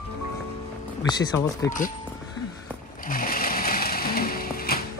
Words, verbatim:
牛触っていく。